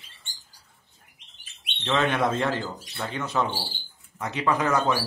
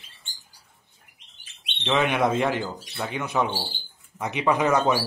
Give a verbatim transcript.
Yo en el aviario, de aquí no salgo. Aquí pasaré la cuarentena.